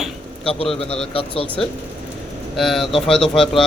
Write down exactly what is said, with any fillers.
কাপড়ের ব্যানারের কাজ চলছে দফায় দফায় প্রায়